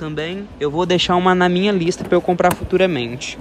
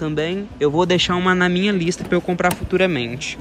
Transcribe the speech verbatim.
Também eu vou deixar uma na minha lista para eu comprar futuramente.